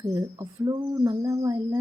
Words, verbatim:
அவ்வளோ நல்லாவா இல்லை?